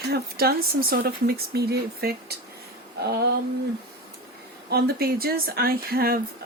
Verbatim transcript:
have done some sort of mixed media effect um, on the pages. I have